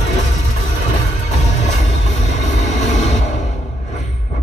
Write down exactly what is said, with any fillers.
(no speech)